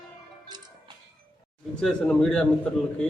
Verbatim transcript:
ఇచ్చేసిన మీడియా మిత్రులకి